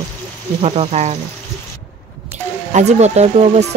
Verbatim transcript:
ইহঁতৰ কাৰণে আজি বতৰটো অৱশ্যে